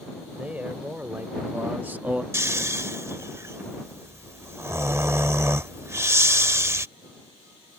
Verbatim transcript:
They are more like Mars or